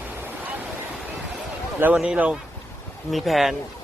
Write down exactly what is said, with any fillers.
แล้ววันนี้เรามีแผน